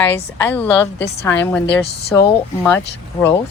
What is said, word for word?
Guys, I love this time when there's so much growth